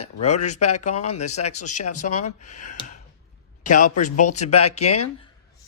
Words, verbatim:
Rotor's back on. This axle shaft's on. Caliper's bolted back in.